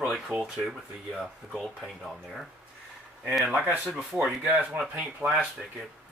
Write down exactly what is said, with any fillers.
really cool too with the, uh, the gold paint on there. And like I said before, you guys want to paint plastic, it,